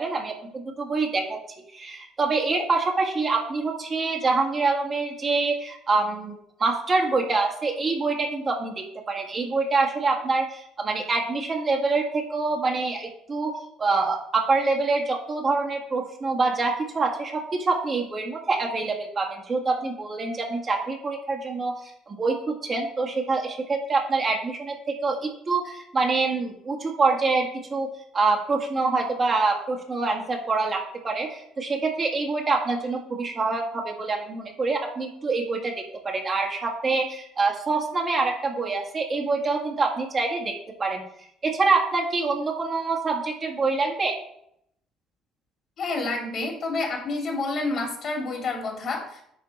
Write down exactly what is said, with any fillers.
আমি আপনাকে দুটো বই দেখাচ্ছি। তবে এর পাশাপাশি আপনি হচ্ছে জাহাঙ্গীর আলমের যে মাস্টার বইটা আছে এই বইটা কিন্তু আপনি দেখতে পারেন। এই বইটা আসলে আপনার মানে অ্যাডমিশন লেভেলের থেকেও মানে একটু আপার লেভেলের যত ধরনের প্রশ্ন বা যা কিছু আছে সবকিছু আপনি এই বইয়ের মধ্যে অ্যাভেলেবেল পাবেন। যেহেতু আপনি বললেন যে আপনি চাকরির পরীক্ষার জন্য বই খুঁজছেন, তো সেক্ষেত্রে আপনার অ্যাডমিশনের থেকেও একটু মানে উঁচু পর্যায়ের কিছু প্রশ্ন হয়তো বা প্রশ্ন অ্যান্সার করা লাগতে পারে। তো সেক্ষেত্রে এই বইটা আপনার জন্য খুবই সহায়ক হবে বলে আমি মনে করি। আপনি একটু এই বইটা দেখতে পারেন। আর সাথে সস নামে আর একটা বই আছে, এই বইটাও কিন্তু আপনি চাইলে দেখতে পারেন। এছাড়া আপনার কি অন্য কোনো সাবজেক্টের বই লাগবে? হ্যাঁ লাগবে, তবে আপনি যে বললেন মাস্টার বইটার কথা,